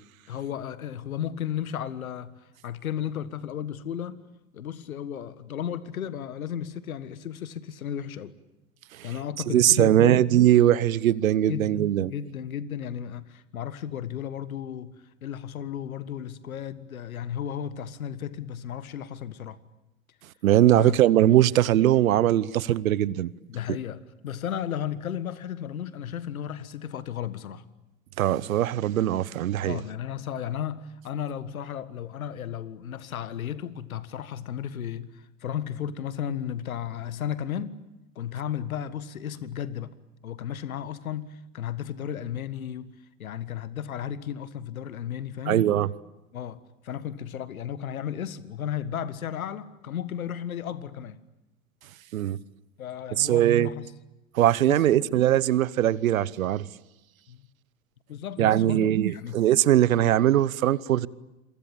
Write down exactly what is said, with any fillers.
هو هو ممكن نمشي على على الكلمه اللي انت قلتها في الاول بسهوله. بص، هو طالما قلت كده يبقى لازم السيتي، يعني السيتي بص، السيتي السنه دي وحش قوي. يعني انا اعتقد السيتي السيتي السنة دي وحش جدا جدا جدا جدا. جدا جدا. يعني ما ما اعرفش جوارديولا برضو ايه اللي حصل له، برضو السكواد يعني هو هو بتاع السنه اللي فاتت، بس ما اعرفش ايه اللي حصل بصراحه. مع ان على فكرة مرموش دخل لهم وعمل طفرة كبيرة جدا. ده حقيقه. بس انا لو هنتكلم بقى في حته مرموش، انا شايف ان هو راح السيتي في وقت غلط بصراحه. طبعا صراحة ربنا اه فعلا، ده اه حقيقة. يعني انا صع... يعني انا انا لو بصراحه لو, لو انا يعني لو نفس عقليته كنت بصراحه استمر في فرانكفورت مثلا بتاع سنه كمان. كنت هعمل بقى بص اسم بجد بقى. هو كان ماشي معاه اصلا، كان هداف الدوري الالماني، يعني كان هداف على هاري كين اصلا في الدوري الالماني، فاهم؟ ايوه. اه فانا كنت بصراحه يعني هو كان هيعمل اسم وكان هيتباع بسعر اعلى، كان ممكن بقى يروح النادي اكبر كمان. مم. فيعني بس هو هو راح إيه، هو عشان يعمل اسم ده لازم يروح فرقة كبيرة عشان تبقى عارف. بالظبط. بس يعني برضه يعني الاسم اللي كان هيعمله في فرانكفورت